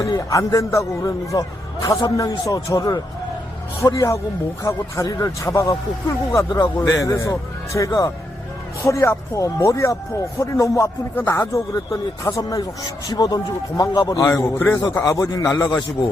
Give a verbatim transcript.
안 된다고 그러면서 다섯 명이서 저를 허리하고 목하고 다리를 잡아갖고 끌고 가더라고요. 네네. 그래서 제가 허리 아파, 머리 아파, 허리 너무 아프니까 놔줘 그랬더니 다섯 명이서 휙 집어던지고 도망가 버리고. 아이고, 그래서 그 아버님 날아가시고